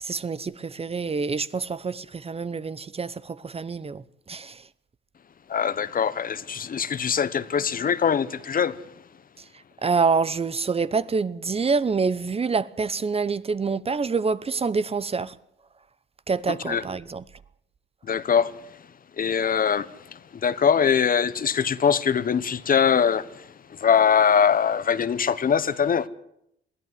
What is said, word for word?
c'est son équipe préférée. Et, et je pense parfois qu'il préfère même le Benfica à sa propre famille, mais bon. Ah, d'accord. Est-ce que tu, est-ce que tu sais à quel poste il jouait quand il était plus jeune? Alors, je saurais pas te dire, mais vu la personnalité de mon père, je le vois plus en défenseur Ok, qu'attaquant, par exemple. d'accord. Et euh, d'accord. Et euh, est-ce que tu penses que le Benfica euh, va, va gagner le championnat cette année?